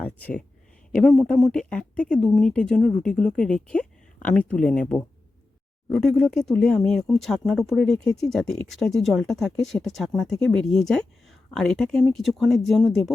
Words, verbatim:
আছে। এবার মোটামুটি এক থেকে দু মিনিটের জন্য রুটিগুলোকে রেখে আমি তুলে নেব। রুটিগুলোকে তুলে আমি এরকম ছাকনার উপরে রেখেছি যাতে এক্সট্রা যে জলটা থাকে সেটা ছাকনা থেকে বেরিয়ে যায়। আর এটাকে আমি কিছুক্ষণের জন্য দেব